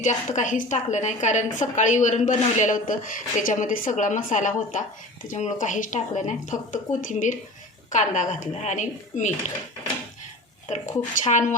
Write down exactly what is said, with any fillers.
जास्त काहीच टाकलं नाही, कारण सकाळी वरण बनवलेलं होतं त्याच्यामध्ये सगळा मसाला होता, त्याच्यामुळं काहीच टाकलं नाही. फक्त कोथिंबीर, कांदा घातला आणि मीठ. तर खूप छान